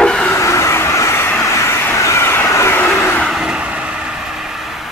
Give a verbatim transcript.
(no speech)